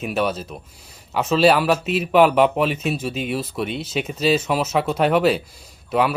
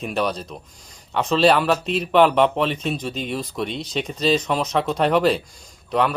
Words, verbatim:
Polythene দেওয়া যেত। আসলে আমরা তিরপাল বা পলিথিন যদি ইউজ করি সেক্ষেত্রে সমস্যা কোথায় হবে? তো আমরা